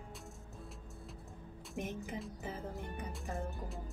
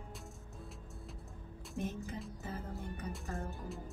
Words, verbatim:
Me ha encantado, me ha encantado cómo